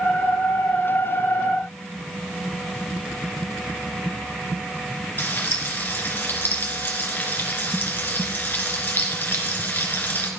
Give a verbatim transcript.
(no speech)